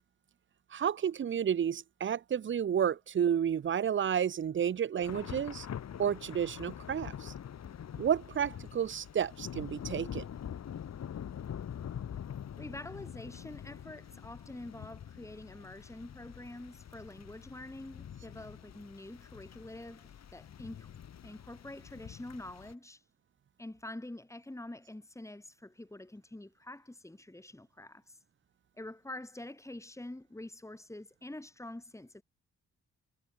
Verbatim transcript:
How can communities actively work to revitalize endangered languages or traditional crafts? What practical steps can be taken? Revitalization efforts often involve creating immersion programs for language learning, developing new curricula that inc- incorporate traditional knowledge, and finding economic incentives for people to continue practicing traditional crafts. It requires dedication, resources, and a strong sense of